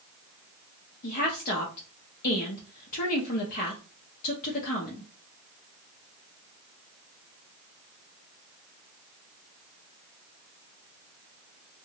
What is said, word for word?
He half stopped, and, turning from the path, took to the common.